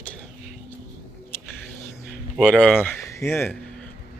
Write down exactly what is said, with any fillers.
But uh, yeah.